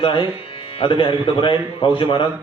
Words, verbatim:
आहे आदरणीय हरिकुट पुरायण पाऊशी महाराज